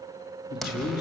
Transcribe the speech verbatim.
Change